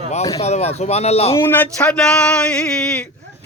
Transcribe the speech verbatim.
वाह उस्ताद वाह सुभान अल्लाह। छॾाई